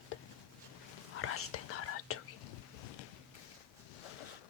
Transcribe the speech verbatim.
아랄데 나라 쪽이